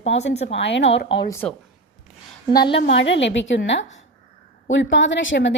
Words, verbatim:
deposits of iron ore also. നല്ല മഴ ലഭിക്കുന്ന ഉൽപാദനക്ഷമത